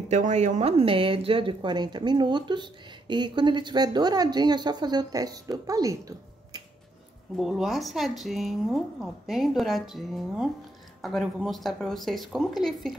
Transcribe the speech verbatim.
Então, aí é uma média de quarenta minutos. E quando ele estiver douradinho, é só fazer o teste do palito. Bolo assadinho, ó, bem douradinho. Agora eu vou mostrar pra vocês como que ele fica